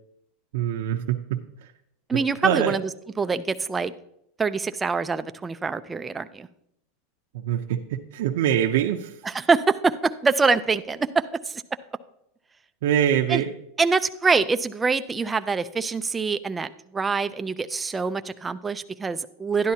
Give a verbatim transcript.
Mm. I mean, you're probably one of But those people that gets, like, thirty-six hours out of a twenty-four-hour period, aren't you? Maybe. That's what I'm thinking. So and Maybe. and that's great. It's great that you have that efficiency and that drive, and you get so much accomplished because liter